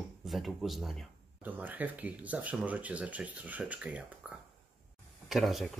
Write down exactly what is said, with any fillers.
według uznania. Do marchewki zawsze możecie zetrzeć troszeczkę jabłka. Teraz jak